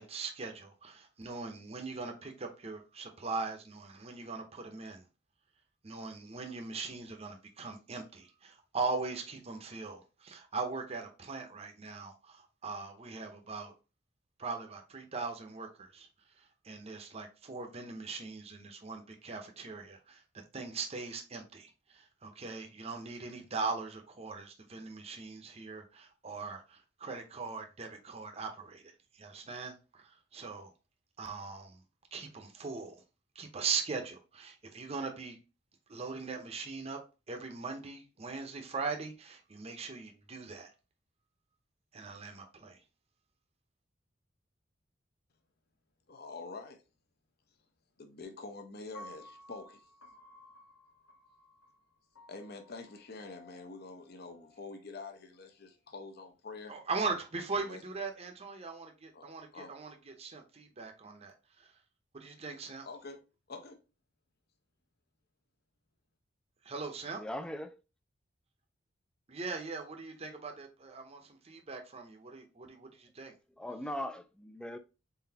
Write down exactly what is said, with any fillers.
schedule, knowing when you're going to pick up your supplies, knowing when you're going to put them in, knowing when your machines are going to become empty. Always keep them filled. I work at a plant right now. Uh, we have about probably about three thousand workers, and there's like four vending machines in this one big cafeteria. The thing stays empty. Okay, you don't need any dollars or quarters. The vending machines here are credit card, debit card operated. You understand? So um, keep them full. Keep a schedule. If you're going to be loading that machine up every Monday, Wednesday, Friday, you make sure you do that. And I land my plane. All right. The Bitcoin mayor has spoken. Hey man, thanks for sharing that, man. We're gonna, you know, before we get out of here, let's just close on prayer. I want to before we do that, Antonio. I want to get, I want to get, uh, I want to get Simp feedback on that. What do you think, Simp? Okay, okay. Hello, Simp. Yeah, I'm here. Yeah, yeah. What do you think about that? Uh, I want some feedback from you. What do you, what do you, what did you think? Oh no, man.